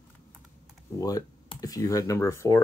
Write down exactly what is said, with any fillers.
what if you had number four